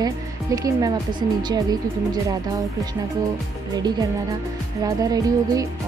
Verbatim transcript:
लेकिन मैं वापस से नीचे आ गई क्योंकि मुझे राधा और कृष्णा को रेडी करना था। राधा रेडी हो गई